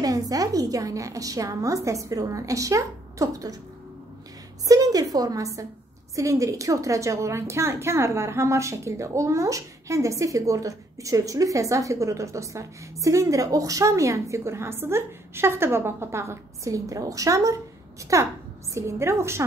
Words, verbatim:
Bənzər yeganə əşyamız, təsvir olunan əşya topdur. Silindr forması. Silindr iki oturacaq olan kənarları hamar şəkildə olmuş həndəsi fiqurdur. Üç ölçülü fəza fiqurudur dostlar. Silindrə oxşamayan fiqur hansıdır? Şaxta baba papağı silindrə oxşamır. Kitab silindrə oxşamır.